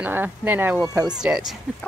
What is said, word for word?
Uh, then I will post it.